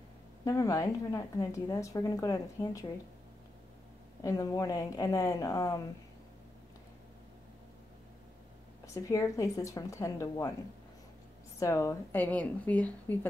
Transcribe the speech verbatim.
Never mind, we're not going to do this. We're going to go to the pantry in the morning. And then, um, Superior Place is from ten to one. So, I mean, we, we've been